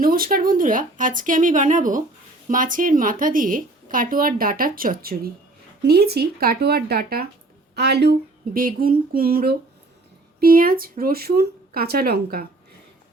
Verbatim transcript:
নমস্কার বন্ধুরা, আজকে আমি বানাবো মাছের মাথা দিয়ে কাটোয়ার ডাঁটার চচ্চড়ি। নিয়েছি কাটোয়ার ডাঁটা, আলু, বেগুন, কুমড়ো, পেঁয়াজ, রসুন, কাঁচা লঙ্কা,